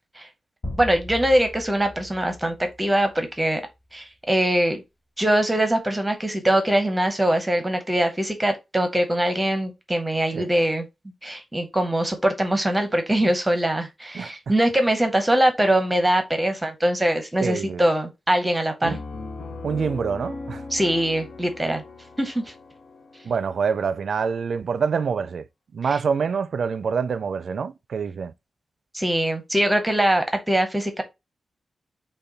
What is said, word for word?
Bueno, yo no diría que soy una persona bastante activa porque eh, yo soy de esas personas que si tengo que ir al gimnasio o hacer alguna actividad física, tengo que ir con alguien que me Sí. ayude y como soporte emocional porque yo sola, no es que me sienta sola, pero me da pereza, entonces Sí, sí. necesito a alguien a la par. Un gym bro, ¿no? Sí, literal. Bueno, joder, pero al final lo importante es moverse. Más o menos, pero lo importante es moverse, ¿no? ¿Qué dicen? Sí, sí, yo creo que la actividad física